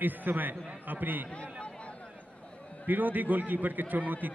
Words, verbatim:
इस समय अपनी विरोधी गोलकीपर के चुनौती